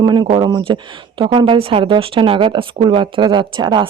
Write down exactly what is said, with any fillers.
মানে গরম হচ্ছে। তখন বাজে সাড়ে দশটা নাগাদ, আর স্কুল বাচ্চারা যাচ্ছে। আর